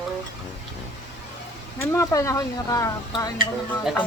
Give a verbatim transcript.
May mga panahon na nakakain ako ng mga